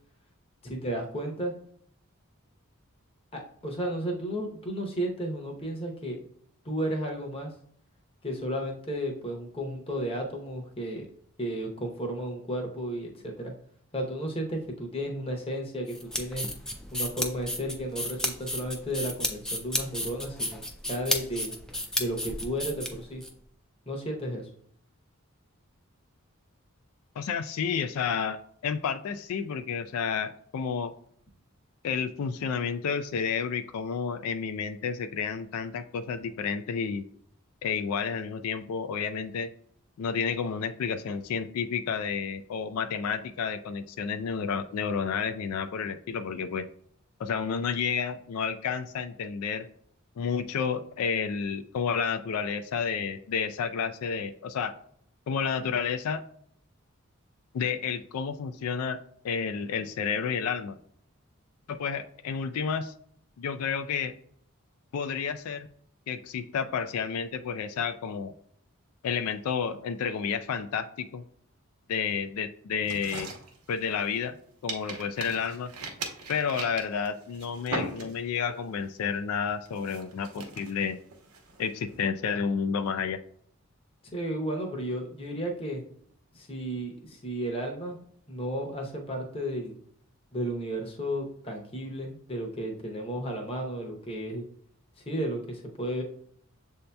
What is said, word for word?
Si te das cuenta, ah, o sea, no sé, tú no, tú no sientes o no piensas que tú eres algo más que solamente pues un conjunto de átomos que, que conforman un cuerpo y etcétera. O sea, tú no sientes que tú tienes una esencia, que tú tienes una forma de ser que no resulta solamente de la conexión de unas neuronas, sino ya de, de, de lo que tú eres de por sí. No sientes eso. O sea, sí, o sea, en parte sí, porque, o sea, como el funcionamiento del cerebro y cómo en mi mente se crean tantas cosas diferentes y, e iguales al mismo tiempo, obviamente no tiene como una explicación científica de, o matemática de conexiones neuro- neuronales ni nada por el estilo, porque pues, o sea, uno no llega, no alcanza a entender mucho el, como la naturaleza de, de esa clase de, o sea, como la naturaleza de el cómo funciona el, el cerebro y el alma. Pues en últimas, yo creo que podría ser que exista parcialmente pues esa como elemento, entre comillas, fantástico de, de, de, pues, de la vida, como lo puede ser el alma, pero la verdad no me, no me llega a convencer nada sobre una posible existencia de un mundo más allá. Sí, bueno, pero yo, yo diría que si, si el alma no hace parte del, del universo tangible, de lo que tenemos a la mano, de lo que, sí, de lo que se puede